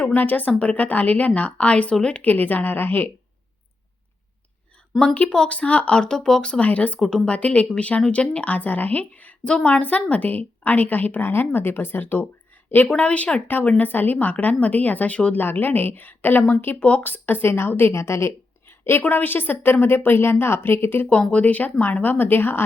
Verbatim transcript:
रुग्णाच्या संपर्कात आलेल्यांना आयसोलेट केले जाणार आहे. मंकीपॉक्स हा ऑर्थोपॉक्स व्हायरस कुटुंबातील एक विषाणूजन्य आजार आहे जो माणसांमध्ये आणि काही प्राण्यांमध्ये पसरतो. एकोणावीसशे अठ्ठावन्न साली माकडांमध्ये याचा शोध लागल्याने त्याला मंकीपॉक्स असे नाव देण्यात आले. एकोणावीसशे सत्तर मध्ये पहिल्यांदा आफ्रिकेतील कॉंगो देशात मानवामध्ये हा